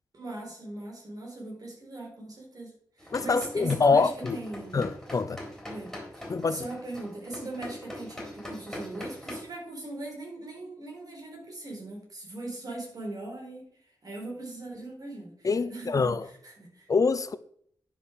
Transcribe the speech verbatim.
Massa, massa. Nossa, eu vou pesquisar, com certeza. Mas fala assim, esse ó. Tem... Ah, conta. É. Não pode ser. Só uma pergunta. Esse doméstico tem tipo curso de inglês? Porque se tiver curso de inglês, nem, nem, nem legenda eu preciso, né? Porque se for só espanhol, aí, aí eu vou precisar de legenda. Então, os